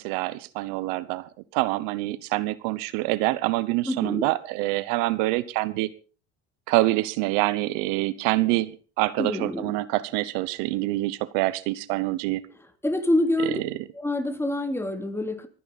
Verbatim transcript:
Mesela İspanyollarda tamam, hani, seninle konuşur eder ama günün Hı hı. sonunda, eee, hemen böyle kendi kabilesine yani, eee, kendi arkadaş Hımm. ortamına kaçmaya çalışır. İngilizceyi çok veya, işte, İspanyolcayı. Evet, onu gördüm. Eee falan gördüm. Böyle